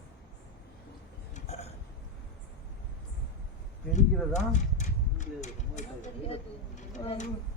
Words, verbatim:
தெரிகிறதா?